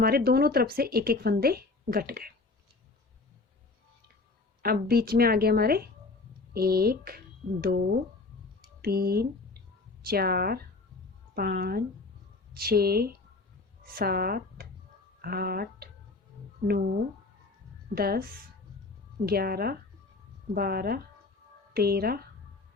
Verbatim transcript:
हमारे दोनों तरफ से एक एक फंदे गट गए। अब बीच में आ गए हमारे एक, दो, तीन, चार, पाँच, छ, सात, आठ, नौ, दस, ग्यारह, बारह, तेरह,